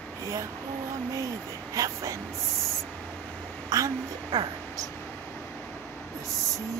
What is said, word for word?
Yahuwah made the heavens and the earth, the sea